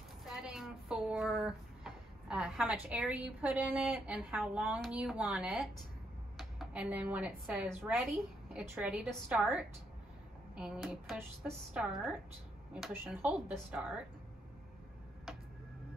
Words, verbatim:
Setting for uh, how much air you put in it and how long you want it. And then when it says ready, it's ready to start. And you push the start. You push and hold the start.